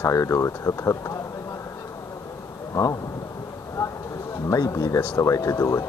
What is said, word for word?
how you do it. Hup, hup. Well, maybe that's the way to do it.